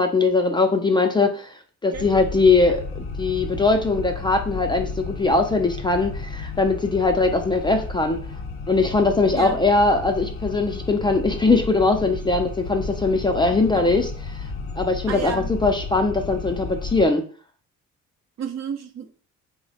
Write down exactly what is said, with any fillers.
Kartenleserin auch und die meinte, dass sie halt die, die Bedeutung der Karten halt eigentlich so gut wie auswendig kann, damit sie die halt direkt aus dem F F kann. Und ich fand das nämlich ja. auch eher, also ich persönlich, ich bin, kein, ich bin nicht gut im Auswendiglernen, deswegen fand ich das für mich auch eher hinderlich. Aber ich finde ah, das ja. einfach super spannend, das dann zu interpretieren. Mhm.